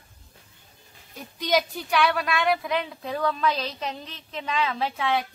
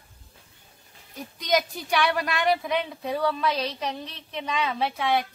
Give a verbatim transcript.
इतनी अच्छी चाय बना रहे फ्रेंड, फिर वो अम्मा यही कहेंगी कि ना हमें चाय